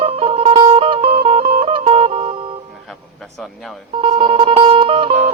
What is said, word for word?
นะครับผมกระสอนเงาเลย